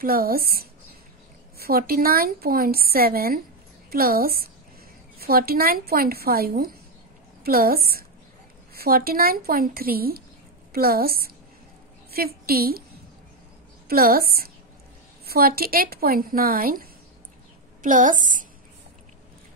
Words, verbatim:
plus forty-nine point seven plus forty-nine point five plus forty-nine point three plus fifty plus forty-eight point nine plus